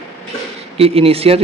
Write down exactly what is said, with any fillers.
कि इनिशियल